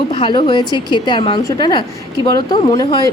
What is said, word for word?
খুব ভালো হয়েছে খেতে। আর মাংসটা না কি বলো তো মনে হয়